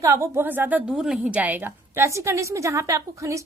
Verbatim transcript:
वो बहुत ज्यादा दूर नहीं जाएगा। तो ऐसी कंडीशन में जहाँ पे आपको खनिज